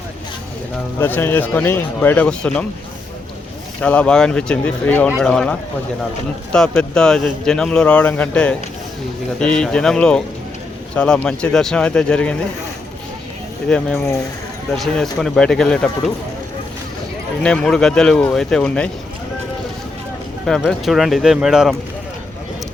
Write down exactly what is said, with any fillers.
దర్శనం చేసుకొని బయటకు వస్తున్నాం. చాలా బాగా అనిపించింది ఫ్రీగా ఉండడం వల్ల. అంత పెద్ద జనంలో రావడం కంటే ఈ జనంలో చాలా మంచి దర్శనం అయితే జరిగింది. ఇదే మేము దర్శనం చేసుకొని బయటకు వెళ్ళేటప్పుడు ఇన్నే మూడు గద్దెలు అయితే ఉన్నాయి చూడండి. ఇదే మేడారం